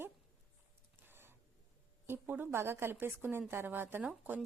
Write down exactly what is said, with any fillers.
ఇప్పుడు బాగా కలిపేసుకున్న తర్వాతను కొంచెం